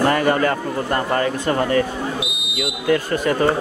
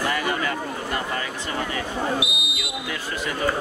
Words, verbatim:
नयाँ गाउँले आफ्नो भोट जहाँ पारेको छ भने यो तेस्रो सेतो